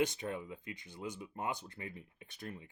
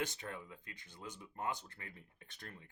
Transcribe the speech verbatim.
this trailer that features Elizabeth Moss, which made me extremely